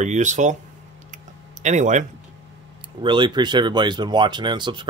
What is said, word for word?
useful. Anyway, really appreciate everybody who's been watching and subscribing.